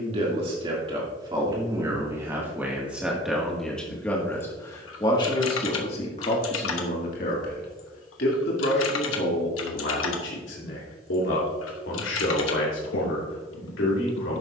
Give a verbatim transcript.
Della stepped up, following wearily halfway, and sat down on the edge of the gunrest, watching him skill as he propped his nose on the parapet, dipped the brush in the bowl, and lathered cheeks and neck, pulled up on show by its corner, dirty, crumpled